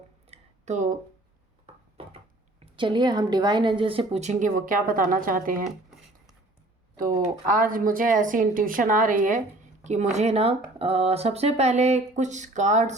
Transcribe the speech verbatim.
तो चलिए हम डिवाइन एंजल से पूछेंगे वो क्या बताना चाहते हैं। तो आज मुझे ऐसी इंट्यूशन आ रही है कि मुझे ना आ, सबसे पहले कुछ कार्ड्स